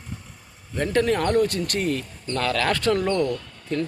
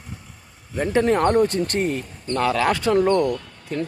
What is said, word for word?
వెంటనే ఆలోచించి నా రాష్ట్రంలో